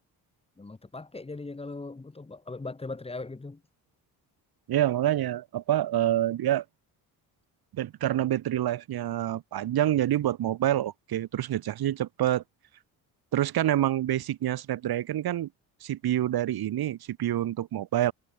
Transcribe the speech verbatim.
memang terpakai jadinya kalau untuk ba- awet baterai-baterai awet gitu. Ya makanya apa eh, dia bat- karena battery life-nya panjang jadi buat mobile oke, terus ngecasnya cepet. Terus kan emang basicnya Snapdragon kan C P U dari ini, C P U untuk mobile.